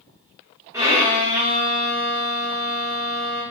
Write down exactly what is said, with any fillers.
(no speech)